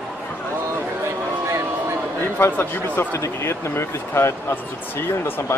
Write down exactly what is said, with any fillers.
Ebenfalls hat Ubisoft integriert eine Möglichkeit, also zu zielen, dass man